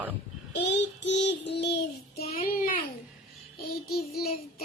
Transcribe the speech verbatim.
eight is less than nine. eight is less than